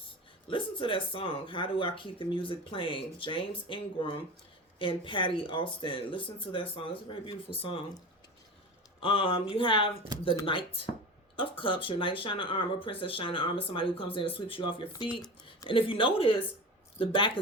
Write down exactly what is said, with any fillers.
Listen to that song, How Do I Keep the Music Playing? James Ingram and Patty Austin. Listen to that song. It's a very beautiful song. Um, you have the Knight of Cups, your Knight Shining Armor, Princess Shining Armor, somebody who comes in and sweeps you off your feet. And if you notice, the back is